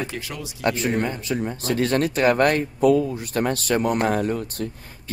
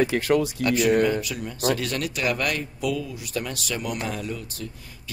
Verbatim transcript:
quelque chose qui... Absolument, euh... absolument. Ouais. C'est des années de travail pour, justement, ce moment-là, tu sais.